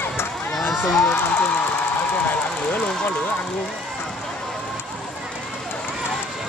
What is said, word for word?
ăn chung luôn, ăn chung này là, ăn chung này là ăn lửa luôn, có lửa ăn luôn.